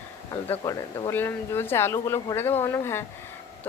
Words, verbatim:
আলাদা করে। তো বললাম, বলছে আলুগুলো ভরে দেবো। বললাম হ্যাঁ। তো